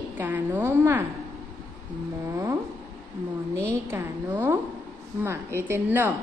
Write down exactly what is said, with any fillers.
કાનોમાં મ મને કાનો માં એ તે ન